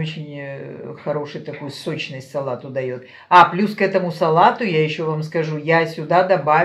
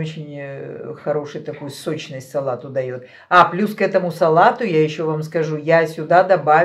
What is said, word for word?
Очень хороший такую сочность салату дает. А, плюс к этому салату, я еще вам скажу, я сюда добавила